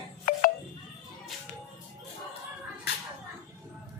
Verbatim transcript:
(no speech)